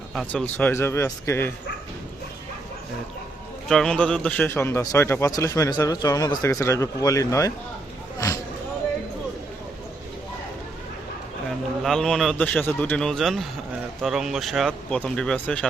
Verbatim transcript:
আঁচল ছয় যাবে আজকে চরমন্দাজ উদ্দেশ্যে সন্ধ্যা ছয়টা পাঁচচল্লিশ মিনিট আসবে। চরমন্দাজ থেকে সেটা আসবে পুবালি নয়। লালমনের উদ্দেশ্যে আছে দুটি নৌযান, তরঙ্গ সাত প্রথম ডিপে আছে